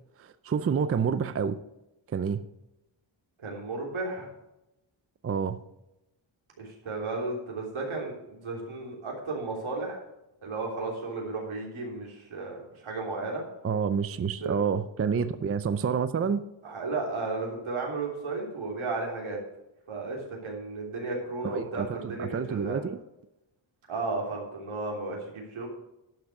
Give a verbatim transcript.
شفت ان هو كان مربح قوي. كان ايه؟ كان مربح. اه. اشتغلت، بس ده كان زي اكتر مصالح، اللي هو خلاص شغل بيروح ويجي، مش مش حاجة معينة. اه مش مش كنت اه كان ايه؟ طب يعني سمسارة مثلا؟ لا، انا كنت بعمل ويب سايت وببيع عليه حاجات، فقشطة كان الدنيا كورونا طب ايه، وبتاع، قفلته فالدنيا كانت قفلته شغالة. دلوقتي؟ اه فهمت ان هو مبقاش يجيب شغل.